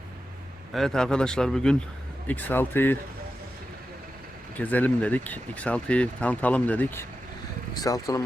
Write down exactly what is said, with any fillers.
Evet arkadaşlar, bugün X altıyı gezelim dedik. X altıyı tanıtalım dedik. X altının